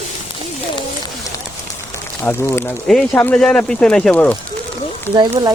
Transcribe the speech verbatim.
আগুন এই সামনে যায় না পিছনে এসে বড় যাইবো।